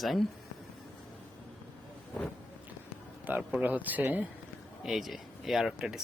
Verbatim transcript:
Design. তারপরে হচ্ছে এই যে এই আর একটা